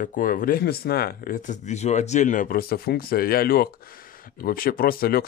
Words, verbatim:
Такое время сна, это еще отдельная просто функция. Я лег, вообще просто лег